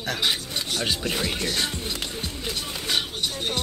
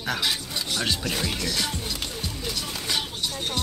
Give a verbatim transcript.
Oh, I'll just put it right here.